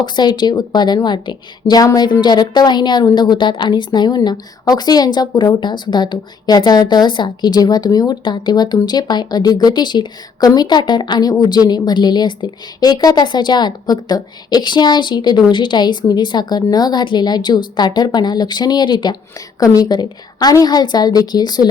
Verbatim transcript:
ऑक्साईडचे उत्पादन वाढते, ज्यामुळे तुमच्या रक्तवाहिन्या रुंद होतात आणि स्नायूंना ऑक्सिजनचा पुरवठा सुधारतो। याचा अर्थ असा की जेव्हा तुम्ही उठता तेव्हा तुमचे पाय अधिक गतिशील, कमी ताठर आणि ऊर्जेने भरलेले असतील। एका तासाच्या आत फक्त एकशे ऐंशी ते दोनशे चाळीस मिली साखर न घातलेला ज्यूस ताठरपणा लक्षणीयरित्या कमी करेल आणि हालचाल देखील सुलभ